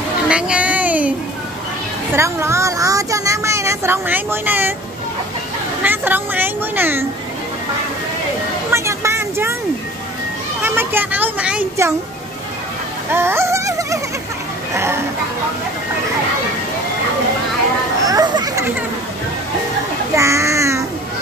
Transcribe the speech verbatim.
năng ngay sông lo lo cho nam mai nè sông máy mũi nè nè sông máy mũi nè mà nhặt bàn chân hay mà chặt ơi mà ai chồng ờ dạ